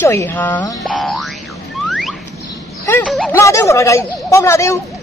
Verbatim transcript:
Trời hả? La Tiêu rồi rồi, bom La Tiêu.